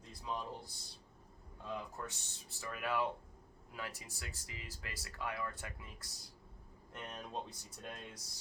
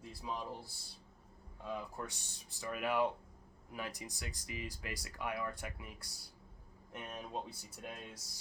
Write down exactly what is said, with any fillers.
these models, uh, of course, started out nineteen sixties, basic I R techniques, and what we see today is